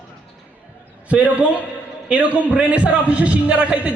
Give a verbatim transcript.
তো এরকম এরকম রেনেসার অফিসে সিঙ্গারা খাইতে